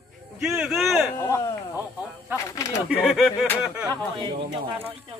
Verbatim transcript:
Dư dư. Hảo hảo, sao hảo cái gì? Sao hảo em, cho ta nói cho